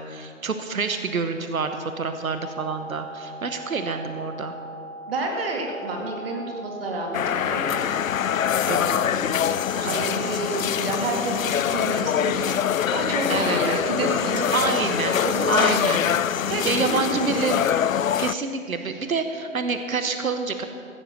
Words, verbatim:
Çok fresh bir görüntü vardı fotoğraflarda falan da. Ben çok eğlendim orada. Ben de vampirlerin tutmasına rağmen aynen, aynen. Ya yabancı birileri kesinlikle. Bir de hani karışık olunca